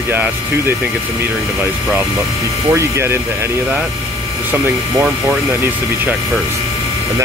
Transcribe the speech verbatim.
gas. Two, they think it's a metering device problem. But before you get into any of that, there's something more important that needs to be checked first.